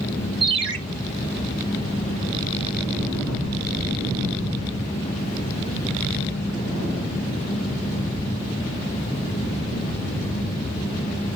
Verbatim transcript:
(no speech)